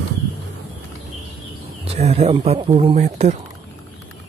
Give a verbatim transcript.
Jarak empat puluh meter.